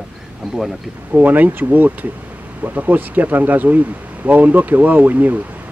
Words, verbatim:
ambao wanapita. Kwa wananchi wote watakaosikia tangazo hili waondoke wao wenyewe